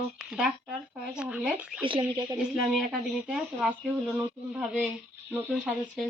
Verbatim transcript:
Doctor Faiz Ahmed Islamic ইসলামী একাডেমিতে। তো আজকে হলো নতুনভাবে নতুন সাজেছে